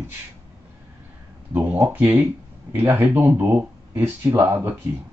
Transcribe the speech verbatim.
Dou um OK, ele arredondou este lado aqui.